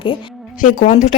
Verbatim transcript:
সেই গন্ধটা